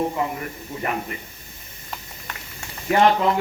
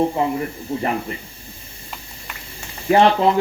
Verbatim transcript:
कांग्रेस को जानते हैं क्या कांग्रेस